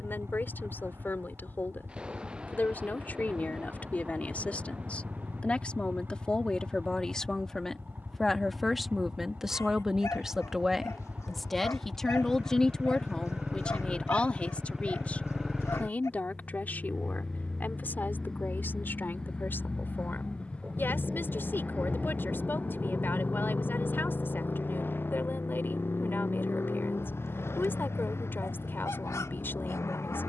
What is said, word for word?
and then braced himself firmly to hold it, for there was no tree near enough to be of any assistance. The next moment the full weight of her body swung from it, for at her first movement the soil beneath her slipped away. Instead, he turned old Ginny toward home, which he made all haste to reach. The plain dark dress she wore emphasized the grace and strength of her supple form. Yes, Mister Secor, the butcher, spoke to me about it while I was at his house this afternoon. Their landlady, who now made her appearance. Who is that girl who drives the cows along Beach Lane mornings